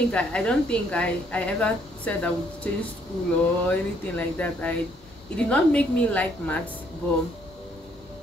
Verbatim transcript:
I, I don't think I, I ever said I would change school or anything like that. I it did not make me like maths, but